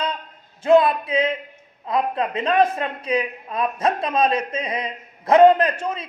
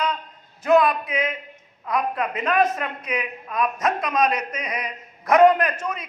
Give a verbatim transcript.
जो आपके आपका बिना श्रम के आप धन कमा लेते हैं, घरों में चोरी